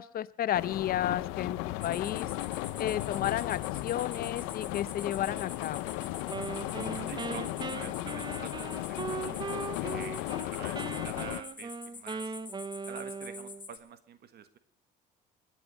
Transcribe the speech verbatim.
tú esperarías que en tu país eh, tomaran acciones y que se llevaran a cabo? De hecho, pues me gusta mucho que cada vez, cada vez que más, cada vez que dejamos que pase más tiempo y se descuida